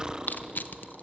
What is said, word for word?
(no speech)